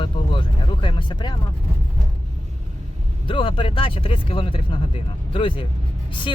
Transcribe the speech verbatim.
Положення. Рухаємося прямо. Друга передача тридцять кілометрів на годину. Друзі, всі